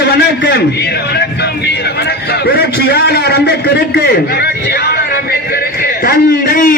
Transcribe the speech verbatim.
வணக்கம் புரட்சியாளர் அம்பேத்கருக்கு தந்தை